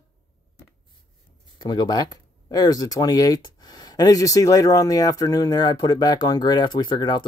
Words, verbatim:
Can we go back? There's the twenty-eighth. And as you see later on in the afternoon there, I put it back on grid after we figured out the